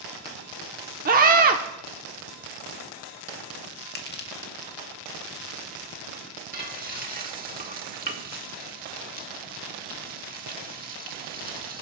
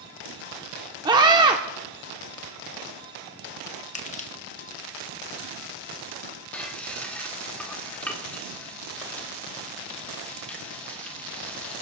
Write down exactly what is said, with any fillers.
(no speech)